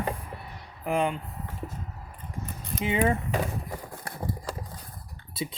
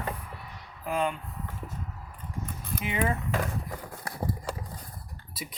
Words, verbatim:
um, here to